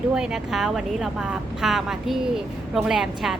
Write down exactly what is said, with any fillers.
ด้วยนะคะวันนี้เรามาพามาที่โรงแรมชา